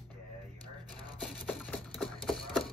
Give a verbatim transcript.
Yeah, you heard now.